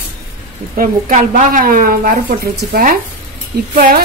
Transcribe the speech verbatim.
இப்போ முக்கால் பாகம் வறுபட்டுருச்சு. இப்போ இப்போ